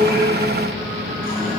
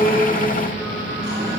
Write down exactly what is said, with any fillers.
(no speech)